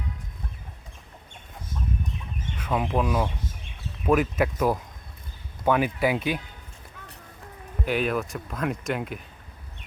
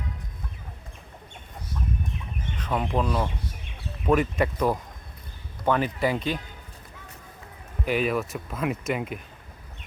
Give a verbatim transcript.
সম্পূর্ণ পরিত্যক্ত পানির ট্যাঙ্কি। এই যে হচ্ছে পানির ট্যাঙ্কি।